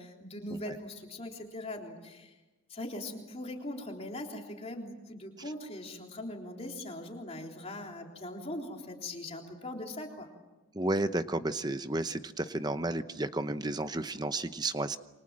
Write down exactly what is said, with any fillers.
de nouvelles Ouais. constructions et cetera. Donc c'est vrai qu'il y a son pour et contre, mais là, ça fait quand même beaucoup de contre et je suis en train de me demander si un jour on arrivera à bien le vendre, en fait. J'ai j'ai un peu peur de ça, quoi. Ouais, d'accord, bah, c'est ouais, c'est tout à fait normal et puis il y a quand même des enjeux financiers qui sont assez